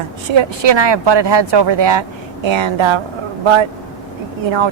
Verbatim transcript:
She, she and I have butted heads over that, and uh, but, you know,